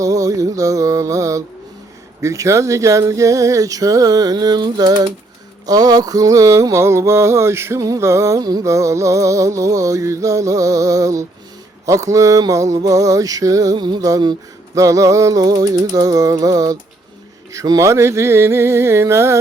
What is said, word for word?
boydan. Bir kez gel geç önümden, aklım al başımdan, dalal oy dalal. Aklım al başımdan, dalal oy dalal. Şu Mardin'in